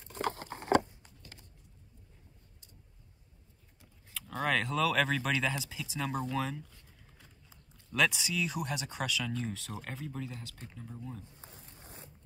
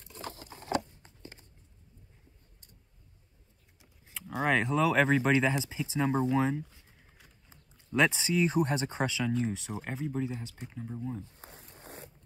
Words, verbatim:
Alright, hello everybody that has picked number one. Let's see who has a crush on you. So everybody that has picked number one.